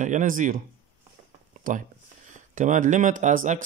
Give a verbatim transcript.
يعني زيرو. طيب كمان limit as x